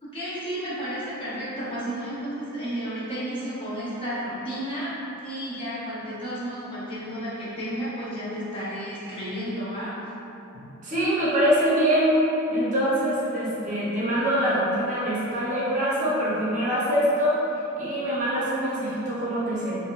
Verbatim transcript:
Okey, sí, me parece perfecto. Así como entonces, eh, ahorita inicio con esta rutina y ya cuan de todos modos, cualquier duda que tenga, pues ya te estaré escribiendo, ¿va? Sí, me parece bien. Entonces, este, te mando la rutina de espalda y brazo, pero primero haz esto y me mandas un mensajito cómo te sentiste.